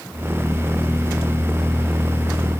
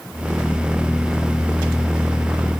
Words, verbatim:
(no speech)